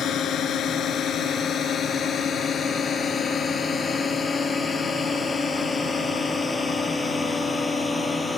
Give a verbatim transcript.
(no speech)